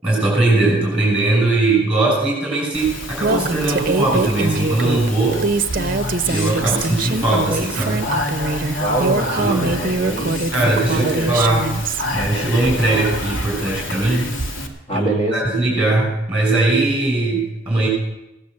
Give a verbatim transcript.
Mas tô aprendendo, tô aprendendo e gosto, e também se acabou se Welcome tornando to um hobby também, assim, quando eu não eight-bit India vou, Group. Please dial eu desired acabo sentindo extension or falta, assim, wait for an sabe? operator. Your call may be recorded Cara, for deixa eu te quality falar, assurance. é, chegou uma entrega aqui importante pra mim, Ah, eu vou precisar beleza. desligar, mas aí amanhã